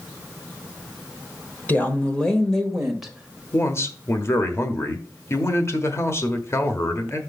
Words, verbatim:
Down the lane they went. Once, when very hungry, he went into the house of a cowherd and